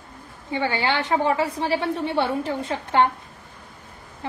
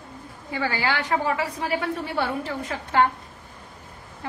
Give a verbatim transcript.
हे बघा, या अशा बॉटल्समध्ये पण तुम्ही भरून ठेवू शकता.